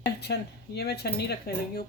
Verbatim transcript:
छन ये मैं छन्नी रखने लगी हूँ।